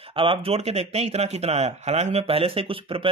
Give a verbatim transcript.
अब आप जोड़ के देखते हैं इतना कितना आया, हालांकि मैं पहले से कुछ प्रिपेयर